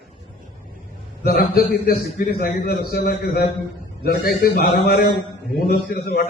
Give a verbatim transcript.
तर आमच्या तिथल्या सीपीने सांगितलं लक्षाला की साहेब जर काही ते मारामाऱ्या होऊन असतील असं वाटत